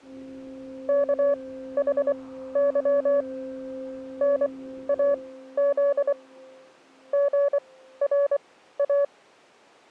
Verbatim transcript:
(no speech)